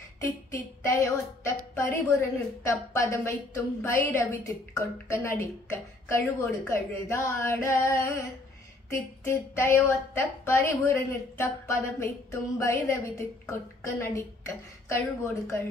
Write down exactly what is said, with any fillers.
தித்தித்தையொத்த பரிபுர நிற்க பதம் வைத்தும் பைரவி திட்கொட்க நடிக்க கழுவோடு கழுதாட தித்தித்தையொத்த பரிபுர நிற்க பதம் வைத்தும் பைரவி திட்கொட்க நடிக்க கழுவோடு கழு